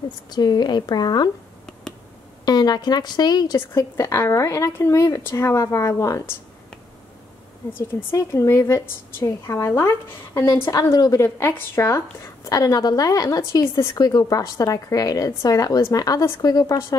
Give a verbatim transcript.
Let's do a brown. And I can actually just click the arrow and I can move it to however I want. As you can see, I can move it to how I like. And then to add a little bit of extra, let's add another layer and let's use the squiggle brush that I created. So that was my other squiggle brush that